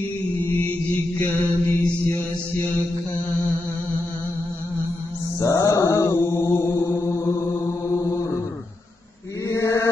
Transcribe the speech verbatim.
jika disia-siakan. Sahur.